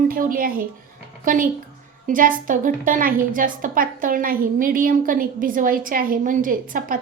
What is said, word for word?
ठेवली आहे. कणिक जास्त घट्ट नाही, जास्त पातळ नाही, मीडियम कणिक भिजवायचे आहे, म्हणजे चपाती